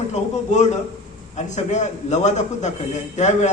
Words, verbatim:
म्हटलं हो बोर्ड आणि सगळ्या लवादाखत दाखवल्या त्यावेळेला